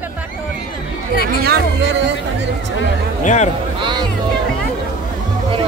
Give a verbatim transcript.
Miar.